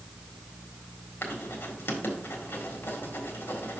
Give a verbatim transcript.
(no speech)